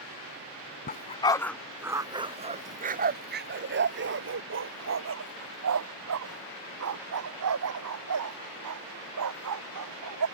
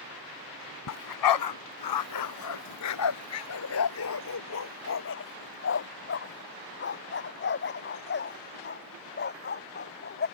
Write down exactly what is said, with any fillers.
(no speech)